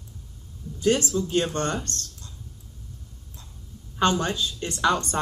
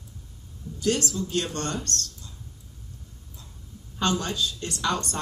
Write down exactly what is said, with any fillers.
This will give us how much is outside